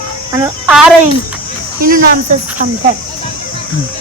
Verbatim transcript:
Alors, Arain, une nom, c'est Santé.